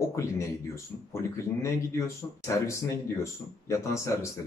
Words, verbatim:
O kliniğe gidiyorsun, polikliniğe gidiyorsun, servisine gidiyorsun, yatan servisleri